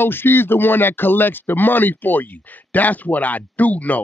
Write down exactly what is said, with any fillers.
she's the one that collects the money for you. That's what I do know.